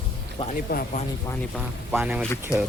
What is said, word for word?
पाणी पहा पाणी पाणी पहा पाण्यामध्ये खेळत